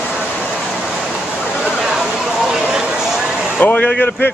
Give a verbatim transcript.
Oh, I gotta get a picture.